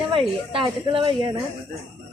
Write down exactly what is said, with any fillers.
വഴി താഴത്തേക്കുള്ള വഴിയാണ്.